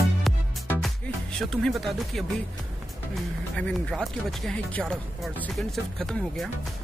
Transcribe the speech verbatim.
सो तुम्हें बता दूं कि अभी आई मीन रात के बज गए हैं ग्यारह और सेकंड शिफ्ट खत्म हो गया।